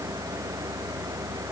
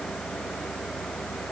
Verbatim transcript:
(no speech)